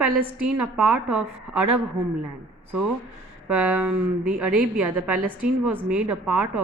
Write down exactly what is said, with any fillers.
Palestine a part of Arab homeland. So um, the Arabia, the Palestine was made a part of